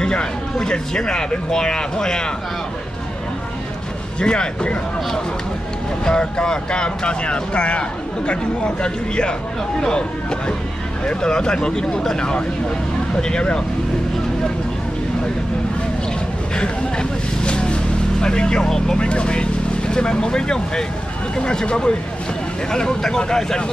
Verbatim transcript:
停下，我就是停了，别夸了，看下。停下，停了。加加加不加声，不加啊，不加酒我加酒你啊。哎，到老等我给你等啊，快点要不要？啊，你叫吼，冇咩叫你，即係冇咩叫你，你咁樣笑到尾，你阿你講等我加一陣。